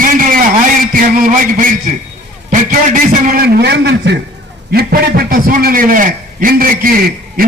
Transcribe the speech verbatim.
Cylinder ஆயிரத்தி இருநூறு ரூபாய்க்கு போயிருச்சு, பெட்ரோல் டீசல் விலை உயர்ந்துருச்சு. இப்படிப்பட்ட சூழ்நிலையில இன்றைக்கு